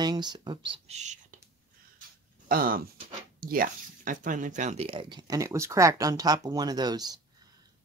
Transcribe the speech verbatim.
things. Oops, shit. Um, yeah, I finally found the egg. And it was cracked on top of one of those